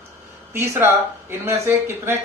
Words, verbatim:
तीसरा, इनमें से कितने